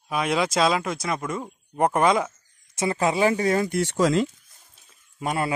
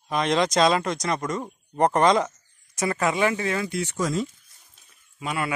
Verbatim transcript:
ఇలా చాలంటే వచ్చినప్పుడు ఒకవేళ చిన్న కర్ర లాంటిది ఏమైనా తీసుకొని మనం